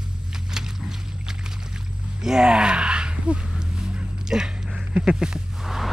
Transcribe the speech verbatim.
Yeah.